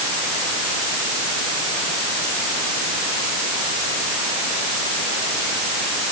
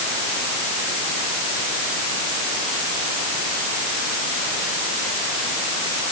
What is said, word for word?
(no speech)